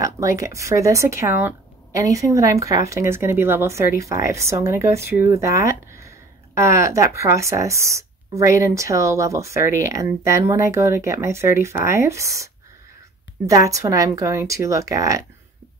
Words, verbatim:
like for this account, anything that I'm crafting is going to be level thirty-five. So I'm going to go through that, uh, that process right until level thirty. And then when I go to get my thirty-fives, that's when I'm going to look at